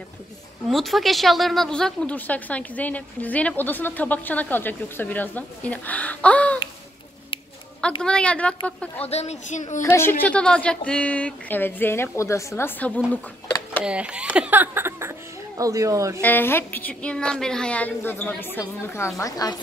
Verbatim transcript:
Mutfak eşyalarından uzak mı dursak sanki Zeynep? Zeynep odasına tabak çanak alacak yoksa birazdan. Yine. Aa! Aklıma ne geldi? Bak bak bak. Odanın için uygun. Kaşık çatal alacaktık. Evet, Zeynep odasına sabunluk ee, alıyor. Ee, hep küçüklüğümden beri hayalimdi odama bir sabunluk almak. Artık